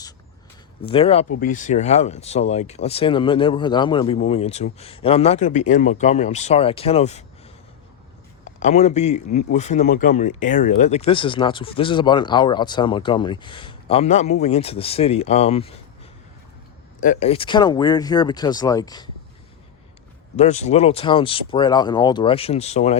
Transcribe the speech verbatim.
their Applebee's here haven't. So, like, let's say in the neighborhood that I'm going to be moving into, and I'm not going to be in Montgomery. I'm sorry, I kind of, I'm going to be within the Montgomery area. Like, this is not too, this is about an hour outside of Montgomery. I'm not moving into the city. Um, it, it's kind of weird here because, like, there's little towns spread out in all directions. So when I